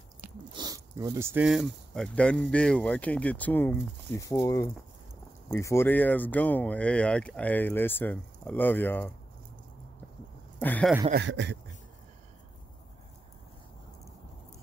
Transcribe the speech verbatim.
You understand? A done deal. I can't get to them before before they ass gone. Hey, I, hey, listen. I love y'all.